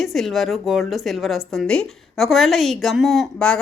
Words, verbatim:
Silver, gold, silver వస్తుంది. ఒకవేళ ఈ గమ్ము బాగా